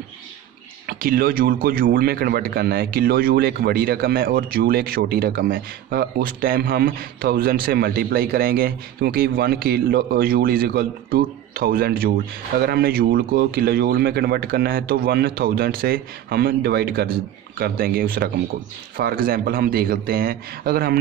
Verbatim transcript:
Kilo joule को joule में convert करना है। किलो जूल एक बड़ी रकम है और जूल एक छोटी रकम है। उस टाइम हम थाउजेंड से मल्टीप्लाई करेंगे क्योंकि one kilo joule is equal two thousand joule. अगर हमने जूल को किलो जूल में कन्वर्ट करना है तो वन थाउजेंड से हम डिवाइड कर कर देंगे उस रकम को। फॉर एग्ज़ाम्पल हम देख लेते हैं, अगर हम